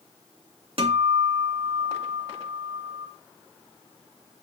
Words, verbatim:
(no speech)